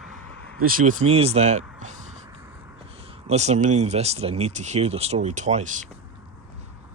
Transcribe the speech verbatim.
The issue with me is that unless I'm really invested, I need to hear the story twice.